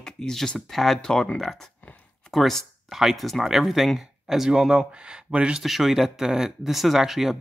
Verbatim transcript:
he's just a tad taller than that. Of course, height is not everything, as you all know, but it's just to show you that uh, this is actually a